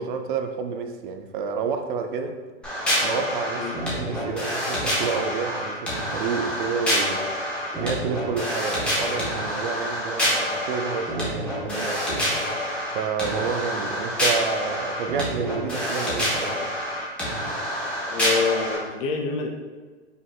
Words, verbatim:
الموضوع ابتدى من حب ميسي يعني، فروحت بعد كده روحت على ميسي ميسي بقى كده أولويات فريق كده وإن هي تكون كل حاجة طبعا الموضوع يعني فالموضوع أنت رجعت للمدينة كده. ايه ريال مدريد